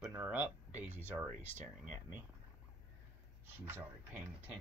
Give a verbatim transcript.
Open her up. Daisy's already staring at me. She's already paying attention.